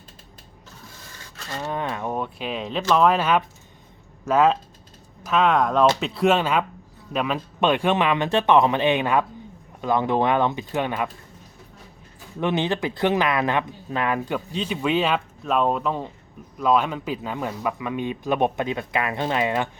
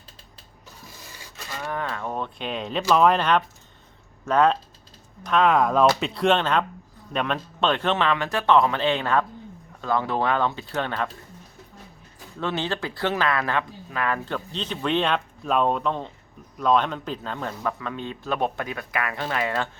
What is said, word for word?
อ่าโอเคเรียบร้อยนะครับและถ้าเราปิดเครื่องนะครับเดี๋ยวมันเปิดเครื่องมามันจะต่อของมันเองนะครับลองดูนะลองปิดเครื่องนะครับรุ่นนี้จะปิดเครื่องนานนะครับนานเกือบยี่สิบวินะครับเราต้องรอให้มันปิดนะเหมือนแบบมันมีระบบปฏิบัติการข้างในนะ